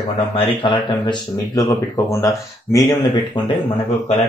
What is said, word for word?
మరీ colour temperature మిడ్లోగా పెట్టుకోకుండా మీడియంలో పెట్టుకుంటే మనకు కలర్